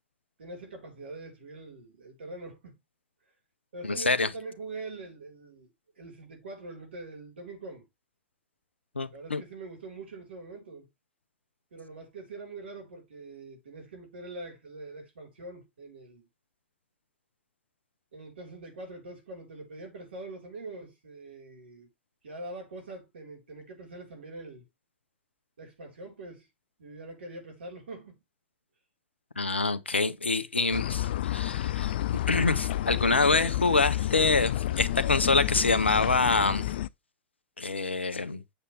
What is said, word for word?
tiene esa capacidad de destruir el, el terreno. Pero ¿en sí, serio? Yo también jugué el, el, el, el sesenta y cuatro, el, el Donkey Kong. La verdad es que sí me gustó mucho en ese momento. Pero nomás que sí era muy raro porque tenías que meter la, la, la expansión en el en el sesenta y cuatro. Entonces cuando te lo pedían prestado los amigos, eh, ya daba cosa ten, tener que prestarles también el, la expansión, pues yo ya no quería prestarlo. Ah, ok. Y, y ¿alguna vez jugaste esta consola que se llamaba eh,